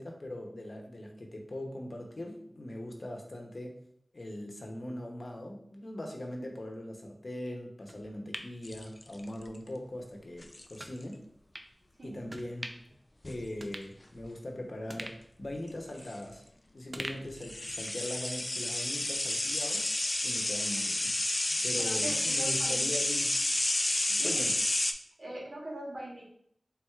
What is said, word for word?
pero de, la- de las que te puedo compartir, me gusta bastante el salmón ahumado. Pues, básicamente ponerlo en la sartén, pasarle mantequilla, ahumarlo un poco hasta que cocine. Y Sí. también eh, me gusta preparar vainitas saltadas. Simplemente sal- saltear las, vai- las vainitas salteado y me quedan muy bien. Pero Creo que me esas gustaría ir. Dime, Cuéntame. eh, creo que esas vainitas